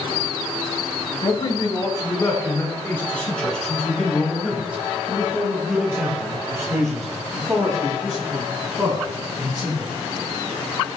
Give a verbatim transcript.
Every new option we work in is to suggestions within normal limits in the form of good examples of persuasions, authority, discipline, fun, and simple.